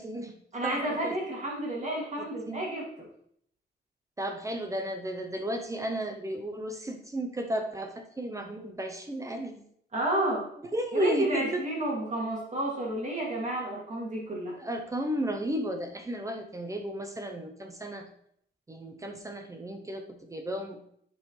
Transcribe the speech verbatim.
انا عايزه افاجئك، الحمد لله الحمد لله جبته. طب حلو ده. انا ده ده دلوقتي انا بيقولوا ستين قطعة بتاع فتحي معمول بعشرين ألف. اه يا بنتي ب عشرين وب خمستاشر، وليه يا جماعه الارقام دي كلها؟ أرقام رهيبة. ده احنا الواحد كان جايبه مثلا من كام سنة، يعني من كام سنة حلوين كده كنت جايباهم